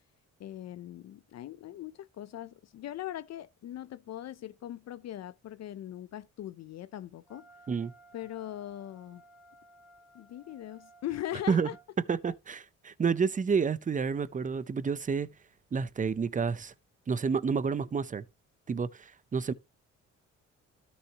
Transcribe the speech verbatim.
En- hay, hay muchas cosas. Yo la verdad que no te puedo decir con propiedad porque nunca estudié tampoco, Mm. pero vi videos. No, yo sí llegué a estudiar, me acuerdo, tipo, yo sé las técnicas, no sé, ma- no me acuerdo más cómo hacer. Tipo, no sé.